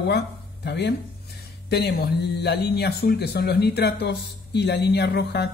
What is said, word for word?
agua, ¿está bien? Tenemos la línea azul que son los nitratos y la línea roja